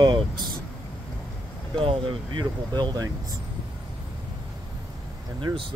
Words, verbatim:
Folks, look at all those beautiful buildings. And there's